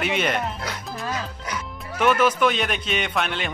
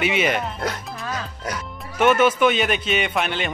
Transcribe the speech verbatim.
भी है। तो दोस्तों ये देखिए फाइनली